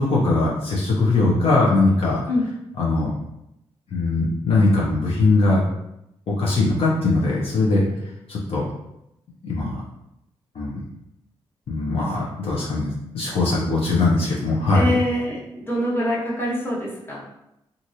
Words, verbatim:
どこかが接触不良か、何かあの、うん、何かの部品がおかしいのかっていうので、それでちょっと今は、うん、まあ、どうですかね、試行錯誤中なんですけども、はい。ええ、どのぐらいかかりそうですか？